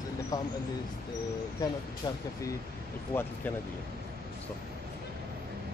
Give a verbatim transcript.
اللي قام اللي كانت مشاركه في القوات الكنديه.